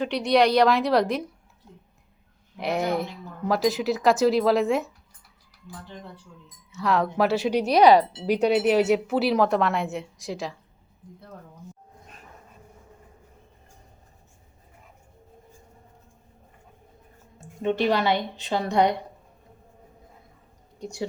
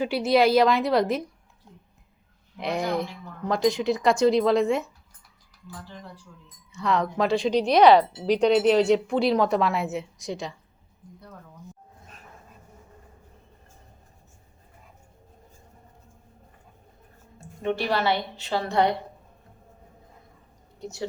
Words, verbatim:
মটরশুঁটি দিয়ে ইয়া বানিয়ে দিব একদিন, এই মটরশুঁটির কাচুরি বলে যে, হ্যাঁ মটরশুঁটি দিয়ে ভিতরে দিয়ে ওই যে পুরির মতো বানায় যে সেটা। রুটি বানাই সন্ধ্যায় কিছু